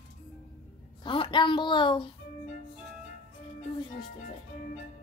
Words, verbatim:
Comment down below. Who was most of it?